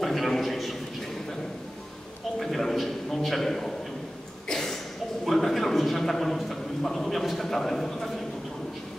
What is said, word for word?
o perché la luce è insufficiente, o perché la luce non c'è proprio, oppure perché la luce c'è antagonista, quindi quando dobbiamo scattare le fotografie contro luce.